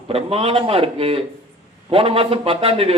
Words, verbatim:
பிரமாதமா இருக்கு. போன மாசம் பத்தாம் தேதி